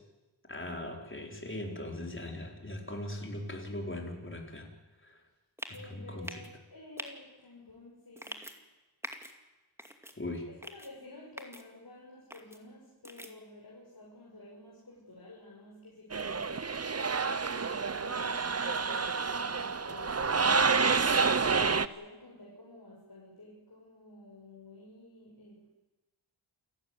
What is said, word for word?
Ah, ok, sí, entonces ya, ya, ya conoces lo que es lo bueno por acá, acá en Cúcuta. Eh, Cancún, sí. Es Uy, como el destino al que más van las personas, pero me hubiera gustado conocer algo más cultural, nada más que sí como la cultura sí la encontré como bastante, como muy, eh,